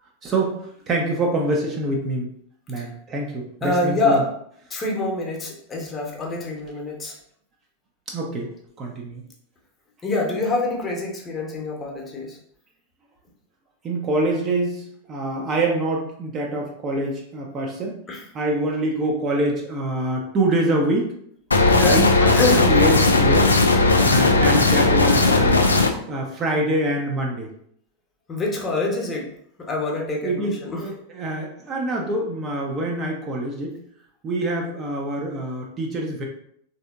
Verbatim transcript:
So thank you for conversation with me, man. Thank you. Let's Uh, meet yeah, soon. three more minutes is left. Only three more minutes. Okay, continue. Yeah, do you have any crazy experience in your college days? In college days, uh, I am not that of college uh, person. I only go college uh, two days a week. That is my experience here, uh, and that was uh, uh, Friday and Monday. Which college is it? I wanna take It is admission. uh, uh, no, though, uh, when I college it, we have our uh, teachers